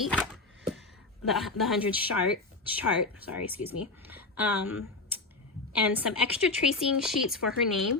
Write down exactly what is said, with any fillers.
the the hundred chart chart. Sorry, excuse me. Um, and some extra tracing sheets for her name.